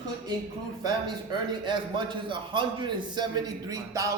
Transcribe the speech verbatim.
could include families earning as much as one hundred seventy-three thousand